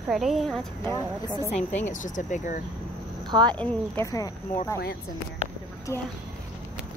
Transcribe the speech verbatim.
Pretty? I think they're really pretty. It's the same thing. It's just a bigger pot and different more like, plants in there. Yeah.